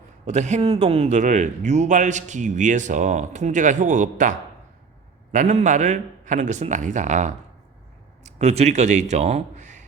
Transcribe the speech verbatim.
어떤 행동들을 유발시키기 위해서 통제가 효과가 없다라는 말을 하는 것은 아니다. 그리고 줄이 꺼져 있죠.